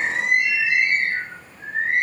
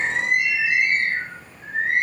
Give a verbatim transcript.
(no speech)